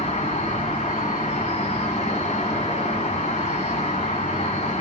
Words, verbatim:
(no speech)